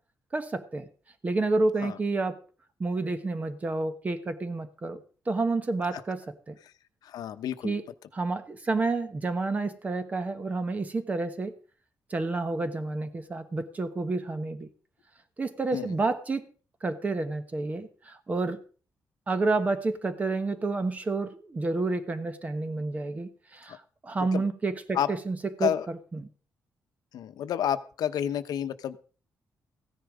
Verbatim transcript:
कर सकते हैं। लेकिन अगर वो कहें हाँ। कि आप मूवी देखने मत जाओ, केक कटिंग मत करो, तो हम उनसे बात कर सकते हैं हाँ, कि बिल्कुल मतलब हमा समय ज़माना इस तरह का है और हमें इसी तरह से चलना होगा ज़माने के साथ, बच्चों को भी, हमें भी। तो इस तरह से हुँ, बातचीत करते रहना चाहिए और अगर आप बातचीत करते रहेंगे तो आई एम श्योर ज़रूर एक अंडरस्टैंडिंग बन जाएगी। हाँ, हम मतलब उनके एक्सपेक्टेशन से आपका कोप कर हुँ। हुँ, मतलब आपका कहीं न कहीं मतलब